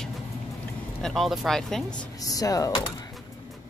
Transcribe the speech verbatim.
and all the fried things. So